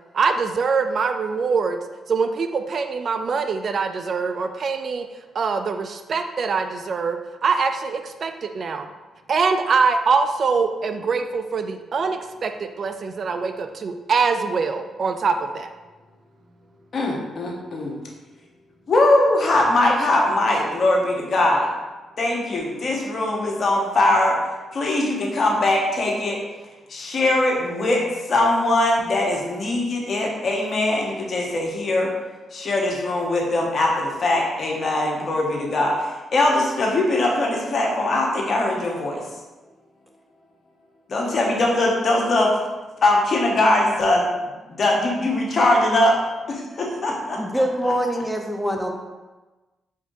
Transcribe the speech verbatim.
I deserve my rewards. So when people pay me my money that I deserve or pay me uh, the respect that I deserve, I actually expect it now. And I also am grateful for the unexpected blessings that I wake up to as well on top of that. Mm, mm, mm. Woo! Hot mic, hot mic. Glory be to God. Thank you. This room is on fire. Please, you can come back, take it, share it with someone that is needing it. Amen. You can just say here, share this room with them after the fact. Amen. Glory be to God. Elder Smith, you've been up on this platform. I don't think I heard your voice. Don't tell me those little, those little um, kindergartens, uh, the, you, you recharging up. Good morning, everyone.